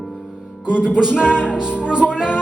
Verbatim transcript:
Коли ти почнеш розмовляти